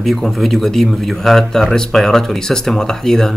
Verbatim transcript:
بيكم في فيديو جديد من فيديوهات الريسبيراتوري سيستم، وتحديدا